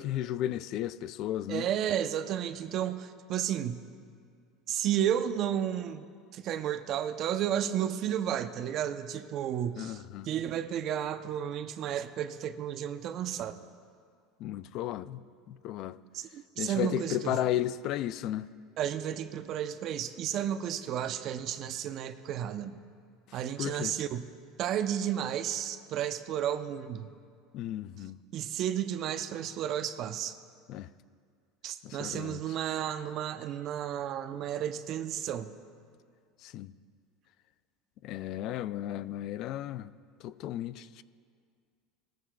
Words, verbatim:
rejuvenescer as pessoas, né? É, exatamente. Então, tipo assim, se eu não ficar imortal e tal, eu acho que meu filho vai, tá ligado? Tipo, uhum. que ele vai pegar provavelmente uma época de tecnologia muito avançada. Muito provável, muito provável. A gente vai ter que preparar que eu... eles pra isso, né? A gente vai ter que preparar eles pra isso. E sabe uma coisa que eu acho? Que a gente nasceu na época errada. A gente nasceu tarde demais pra explorar o mundo. Uhum. E cedo demais pra explorar o espaço. É. Nascemos numa, numa, na, numa era de transição. Sim. É uma, uma era totalmente